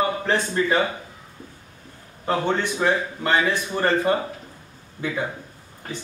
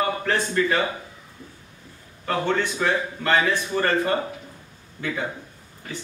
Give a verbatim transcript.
Plus beta का whole square minus four alpha beta.